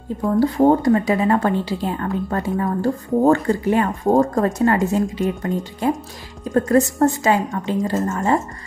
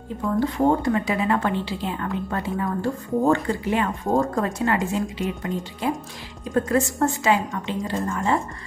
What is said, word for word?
இப்போ வந்து fourth method என்ன பண்ணிகிட்ருக்கேன் அப்படின்னு பார்த்தீங்கன்னா வந்து ஃபோர்க் இருக்கு இல்லையா, ஃபோர்க்கை வச்சு நான் டிசைன் க்ரியேட் பண்ணிகிட்ருக்கேன். இப்போ கிறிஸ்மஸ் டைம் அப்படிங்கிறதுனால